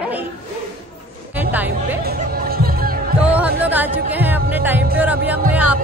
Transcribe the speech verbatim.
time पे तो हम लोग आ चुके हैं अपने टाइम पे और अभी हमें आप